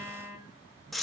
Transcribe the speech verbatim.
(no speech)